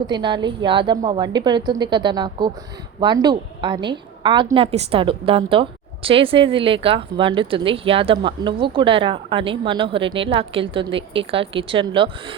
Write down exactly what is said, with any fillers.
తినాలి, యాదమ్మ వండి పెడుతుంది కదా నాకు, వండు అని ఆజ్ఞాపిస్తాడు. దాంతో చేసేది లేక వండుతుంది యాదమ్మ. నువ్వు కూడా రా అని మనోహరిని లాక్కెళ్తుంది. ఇక కిచెన్లో